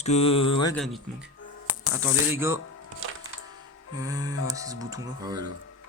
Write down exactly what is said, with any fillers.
que ouais, Granit, donc. Attendez les gars. Hum, ouais, c'est ce bouton là. Ah ouais là.